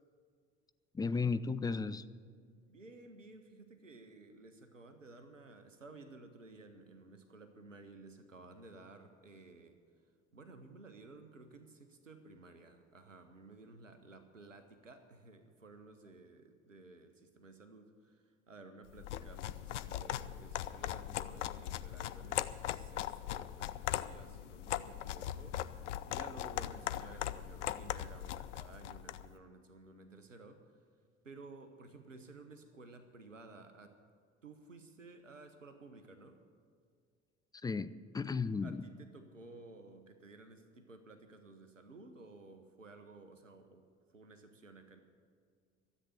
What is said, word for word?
Bien, bien, ¿y tú qué haces? Bien, bien, fíjate que les acaban de dar una, estaba viendo el otro día en, en una escuela primaria y les acaban de dar, eh, bueno, a mí me la dieron creo que en sexto de primaria, ajá, a mí me dieron la, la plática, fueron los de, del sistema de salud a dar una plática precisamente desde que les dio en graduanes de sexto de primaria, si no mal me equivoco, y ya luego, bueno, esta ya de manera rutina era una cada año, una en primero, una en segundo, una en tercero. Pero, por ejemplo, esa era una escuela privada. A- Tú fuiste a escuela pública, ¿no? Sí. ¿A ti te tocó que te dieran ese tipo de pláticas los de salud o fue algo, o sea, o fue una excepción acá?